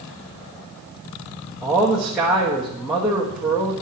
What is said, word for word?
All the sky was mother of pearl